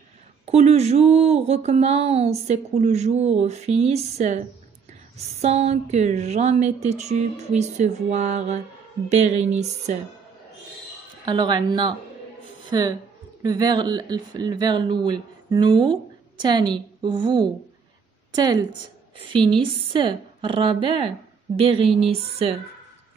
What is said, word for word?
Que le jour recommence et que le jour finisse, sans que jamais tu puisses voir Bérénice. Alors, on a f, le verbe le verbe l'oul, nous, tani, vous, telt, finisse, rabi', Bérénice.